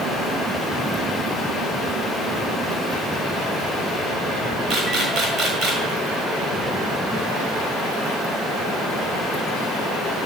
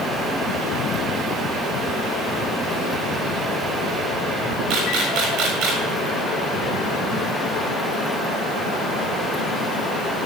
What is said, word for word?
(no speech)